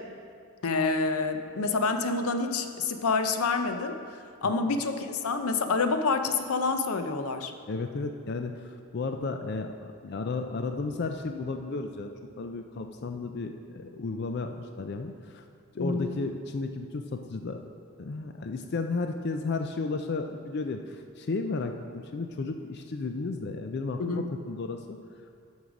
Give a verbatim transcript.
Ee, mesela ben Temu'dan hiç sipariş vermedim. Ama birçok insan mesela araba parçası falan söylüyorlar. Evet, evet, yani bu arada e, ara, aradığımız her şeyi bulabiliyoruz, yani çok hani böyle kapsamlı bir e, uygulama yapmışlar yani. Hı hı. Oradaki Çin'deki bütün satıcılar, e, yani isteyen herkes her şeye ulaşabiliyor diye. Şeyi merak ettim, şimdi çocuk işçi dediniz de yani benim Hı hı. aklıma takıldı orası.